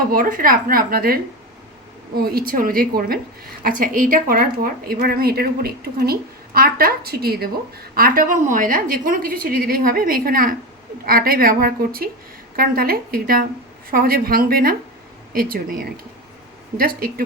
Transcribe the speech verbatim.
বড় সেটা আপনারা আপনাদের ইচ্ছে অনুযায়ী করবেন। আচ্ছা, এইটা করার পর এবার আমি এটার উপর একটুখানি আটা ছিটিয়ে দেবো। আটা বা ময়দা যে কোনো কিছু ছিটিয়ে দিলেই হবে। আমি এখানে আটাই ব্যবহার করছি, কারণ তাহলে এটা সহজে ভাঙবে না, এর জন্যই আর কি। জাস্ট একটু